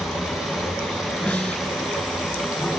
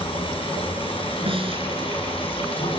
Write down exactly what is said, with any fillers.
(no speech)